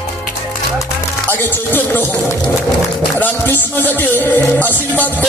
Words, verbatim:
আগে চৈতন্য রামকৃষ্ণ যাকে আশীর্বাদ